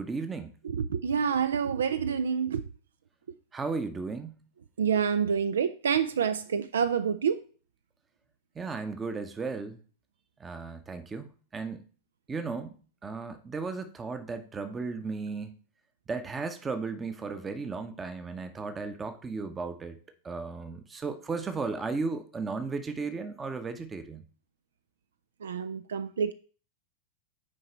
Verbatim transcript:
Good evening. Yeah, hello, very good evening. How are you doing? Yeah, I'm doing great. Thanks for asking. How about you? Yeah, I'm good as well. Uh, thank you. And you know, uh, there was a thought that troubled me, that has troubled me for a very long time, and I thought I'll talk to you about it. Um, so, first of all, are you a non vegetarian or a vegetarian? I'm complete.